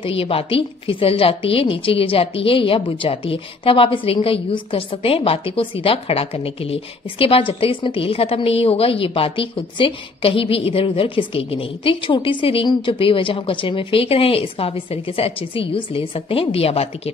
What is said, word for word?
तो ये बाती फिसल जाती है, नीचे गिर जाती है या बुझ जाती है। तब आप इस रिंग का यूज कर सकते हैं बाती को सीधा खड़ा करने के लिए। इसके बाद जब तक इसमें तेल खत्म नहीं होगा ये बाती खुद से कहीं भी इधर उधर खिसकेगी नहीं। तो एक छोटी सी रिंग जो बेवजह हम कचरे में फेंक रहे हैं इसका आप इस तरीके से अच्छे से यूज ले सकते हैं दिया बाती के।